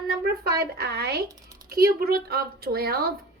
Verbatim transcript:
Number five ay cube root of twelve